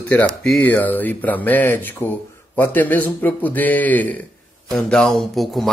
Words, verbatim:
terapia, ir para médico, ou até mesmo para eu poder andar um pouco mais.